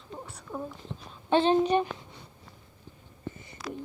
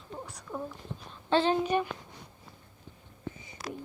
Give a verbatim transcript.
Az önce